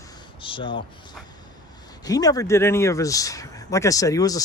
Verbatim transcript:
So he never did any of his, like I said, he was a